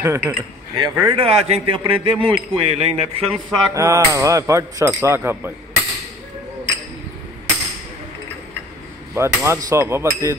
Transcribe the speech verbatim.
É verdade, a gente tem que aprender muito com ele, hein? Não é puxando saco, não. Ah, vai, pode puxar saco, rapaz. Bate um lado só, pode bater.